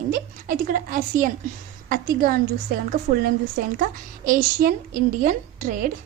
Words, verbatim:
అయింది. అయితే ఇక్కడ ఆసియన్ అతిగా అని చూస్తే కనుక ఫుల్ నేమ్ చూస్తే కనుక ఏషియన్ ఇండియన్ ట్రేడ్